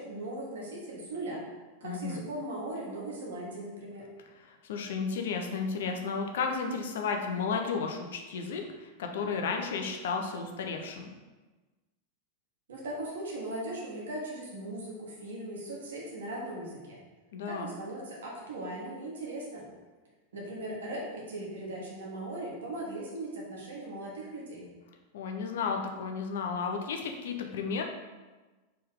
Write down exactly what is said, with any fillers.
новых носителей с нуля, как с Мгм. языком маори в Новой Зеландии, например. Слушай, интересно, интересно. А вот как заинтересовать молодежь учить язык, который раньше считался устаревшим? Но в таком случае молодежь вовлекают через музыку, фильмы и соцсети на родном языке. Так он Да. становится актуальным и интересным. Например, рэп и телепередачи на маори помогли изменить отношение молодых людей. Ой, не знала такого, не знала. А вот есть ли какие-то примеры?